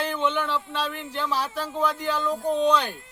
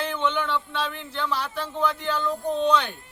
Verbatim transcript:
વલણ અપનાવીને જેમ આતંકવાદી આ લોકો હોય